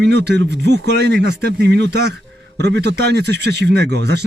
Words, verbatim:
minuty lub w dwóch kolejnych następnych minutach robię totalnie coś przeciwnego. Zaczynam